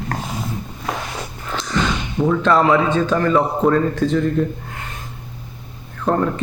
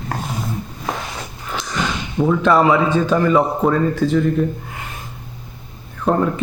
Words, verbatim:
ভুলটা আমারই, যেহেতু আমি লক করে নি তিজুরিকে। এখন